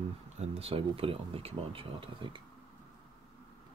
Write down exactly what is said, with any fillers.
And so we'll put it on the command chart, I think.